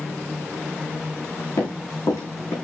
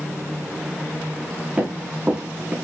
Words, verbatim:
(no speech)